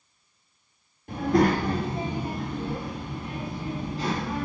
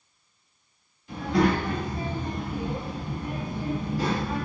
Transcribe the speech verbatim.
Uh, usually seven o'clock. That's just uh,